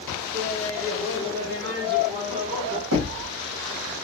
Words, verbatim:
(no speech)